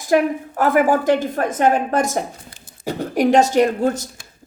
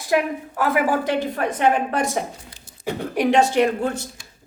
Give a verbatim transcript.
of about thirty-seven percent. Industrial goods